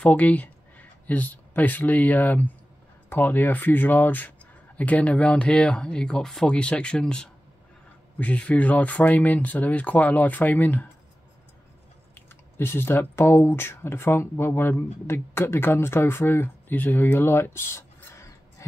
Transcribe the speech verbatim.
foggy is basically um, part of the air fuselage. Again, around here you've got foggy sections, which is fuselage framing, so there is quite a large framing. This is that bulge at the front where one of the, the guns go through. These are your lights.